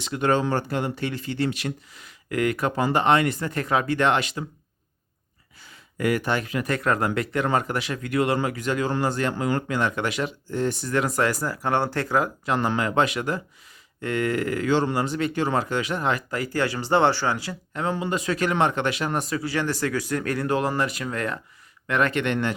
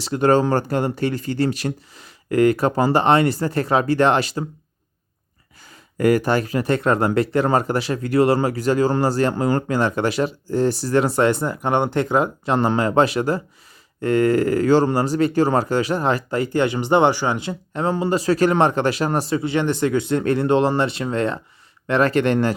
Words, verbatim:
Eski Dragon Murat adım telif yediğim için e, kapandı. Aynısını tekrar bir daha açtım. E, takipçine tekrardan beklerim arkadaşlar. Videolarıma güzel yorumlarınızı yapmayı unutmayın arkadaşlar. E, sizlerin sayesinde kanalım tekrar canlanmaya başladı. E, yorumlarınızı bekliyorum arkadaşlar. Hatta ihtiyacımız da var şu an için. Hemen bunu da sökelim arkadaşlar. Nasıl söküleceğini de size göstereyim. Elinde olanlar için veya merak edenler için.